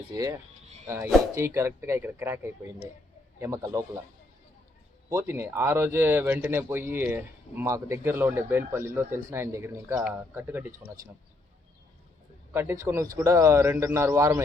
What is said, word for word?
ఈ చెయ్యి కరెక్ట్గా ఇక్కడ క్రాక్ అయిపోయింది ఎమక లోపల. పోతిని ఆ రోజే వెంటనే పోయి మాకు దగ్గరలో ఉండే బేల్పల్లిలో తెలిసిన ఆయన దగ్గర ఇంకా కట్టు కట్టించుకొని వచ్చినాం. కట్టించుకొని వచ్చి కూడా రెండున్నర వారం